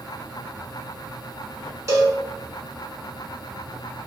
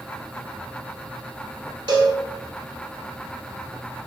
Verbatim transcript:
(no speech)